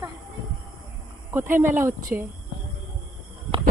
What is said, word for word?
কোথায় মেলা হচ্ছে?